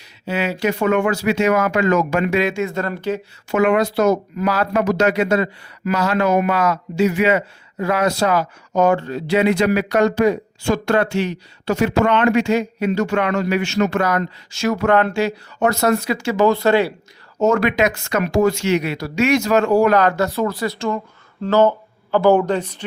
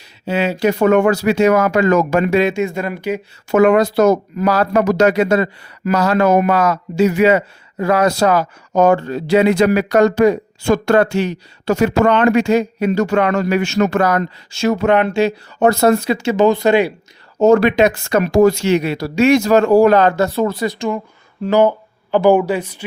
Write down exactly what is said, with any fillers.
के फॉलोवर्स भी थे, वहाँ पर लोग बन भी रहे थे इस धर्म के फॉलोवर्स। तो महात्मा बुद्धा के अंदर महानवमा, दिव्य राशा और जैनिज्म में कल्प सूत्र थी। तो फिर पुराण भी थे, हिंदू पुराणों में विष्णु पुराण, शिव पुराण थे, और संस्कृत के बहुत सारे और भी टेक्स्ट कंपोज किए गए। तो these were all are the sources to know about the history.